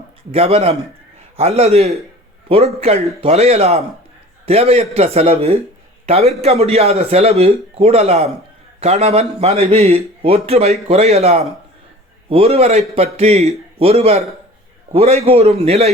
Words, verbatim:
கவனம் அல்லது பொருட்கள் தொலையலாம். தேவையற்ற செலவு, தவிர்க்க முடியாத செலவு கூடலாம். கணவன் மனைவி ஒற்றுமை குறையலாம். ஒருவரை பற்றி ஒருவர் குறை கூறும் நிலை